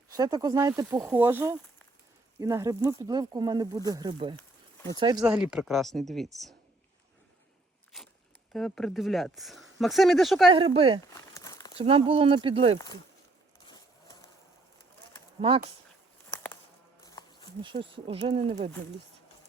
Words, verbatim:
Ще тако, знаєте, похожу. І на грибну підливку в мене буде гриби. Оцей взагалі прекрасний, дивіться. Треба придивлятися. Максим, іди шукай гриби, щоб нам було на підливку. Макс. Щось ожини не видно в лісі.